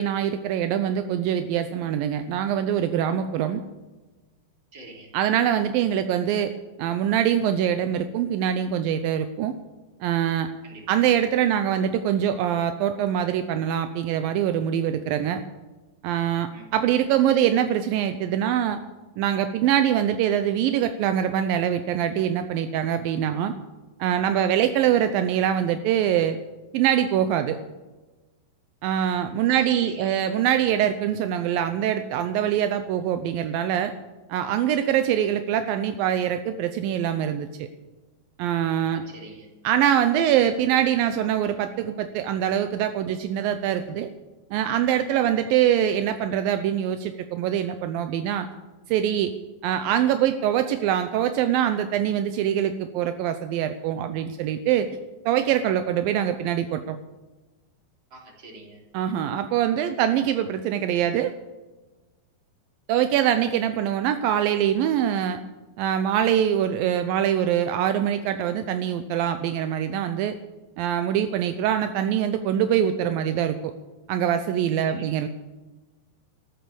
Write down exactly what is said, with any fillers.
நான் இருக்கிற இடம் வந்து கொஞ்சம் வித்தியாசமானதுங்க. நாங்க வந்து ஒரு கிராமப்புறம். சரிங்க. அதனால வந்துட்டு எங்களுக்கு வந்து அ முன்னாடியும் கொஞ்சம் இடம் இருக்கும். பின்னாடியும் கொஞ்சம் இடம் இருக்கும். அ கண்டிப்பா. அந்த இடத்துல நாங்க வந்துட்டு கொஞ்சம் அ தோட்டம் மாதிரி பண்ணலாம் அப்படிங்கிற மாரி ஒரு முடிவு எடுக்கிறோங்க. அ ம். அப்படி இருக்கும்போது என்ன பிரச்சனை ஆயிட்டுதுன்னா, நாங்க பின்னாடி வந்துட்டு ஏதாவது வீடு கட்டலாங்கிற மாரி நிலம் விட்டங்காட்டி என்ன பண்ணிட்டாங்க அப்படின்னா, அ நம்ப விலை கழுவுற தண்ணியெல்லாம் வந்துட்டு பின்னாடி போகாது. ஆ முன்னாடி அ சரிங்க. முன்னாடி இடம் இருக்குன்னு சொன்னாங்கல்ல, அந்த இடத் அந்த வழியா தான் போகும் அப்படிங்கிறதுனால, அ அங்க இருக்கிற செடிகளுக்கெல்லாம் தண்ணி பாயறக்கு பிரச்சனையே இல்லாம இருந்துச்சு. ஆ ஆ சரிங்க. ஆனா வந்து பின்னாடி நான் சொன்ன ஒரு பத்துக்கு பத்து அந்த அளவுக்கு தான் கொஞ்சம் சின்னதா தான் இருக்குது. அ அந்த இடத்துல வந்துட்டு என்ன பண்றது அப்படின்னு யோசிச்சுட்டு இருக்கும்போது என்ன பண்ணோம் அப்படின்னா, சரி அ அங்க போய் துவைச்சுக்கலாம். துவைச்சோம்னா அந்த தண்ணி வந்து செடிகளுக்கு போறக்கு வசதியா இருக்கும் அப்படின்னு சொல்லிட்டு, துவைக்கிற கல்ல கொண்டு போய் நாங்க பின்னாடி போட்டோம். ஆ சரிங்க. ஆஹா. அப்போ வந்து தண்ணிக்கு இப்ப பிரச்சனை கிடையாது. துவைக்காத அன்னைக்கு என்ன பண்ணுவோம்னா, காலையிலயுமு அ மாலை ஒரு அஹ் மாலை ஒரு ஆறு மணிக்காட்ட வந்து தண்ணி ஊத்தலாம் அப்படிங்கிற மாரி தான் வந்து அ முடிவு பண்ணியிருக்கிறோம். ஆனா தண்ணி வந்து கொண்டு போய் ஊத்துற மாரி தான் இருக்கும். அங்க வசதி இல்ல கண்டிப்பா. அப்படிங்கிற